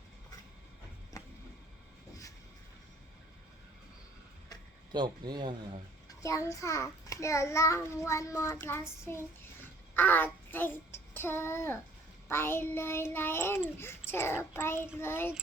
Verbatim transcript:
จบหรือยังอ่ะยังค่ะเดี๋ยวรางวัลหมดละสิอาจจะเธอไปเลยไลน์เธอไปเลย